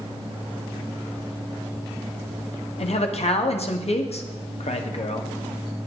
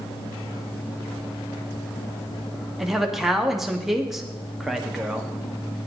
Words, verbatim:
And have a cow and some pigs? Cried the girl.